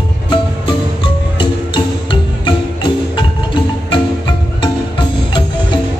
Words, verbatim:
(no speech)